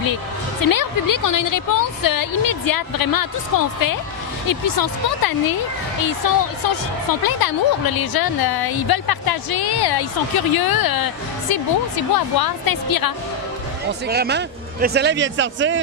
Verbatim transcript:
C'est le meilleur public, on a une réponse euh, immédiate vraiment à tout ce qu'on fait. Et puis ils sont spontanés et ils sont, ils sont, ils sont pleins d'amour, les jeunes. Euh, ils veulent partager, euh, ils sont curieux. Euh, c'est beau, c'est beau à voir, c'est inspirant. On sait vraiment? Le soleil vient de sortir.